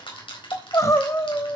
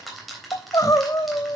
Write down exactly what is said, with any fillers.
(no speech)